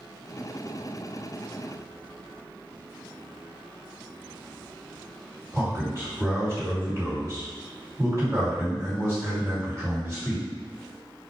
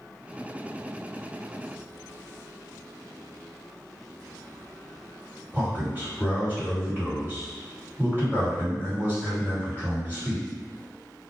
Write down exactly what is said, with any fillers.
Hawkins, roused out of the doze, looked about him and was evidently trying to speak.